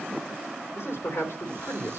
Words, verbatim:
This is perhaps the prettiest